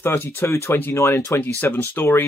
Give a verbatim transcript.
thirty-two, twenty-nine and twenty-seven stories.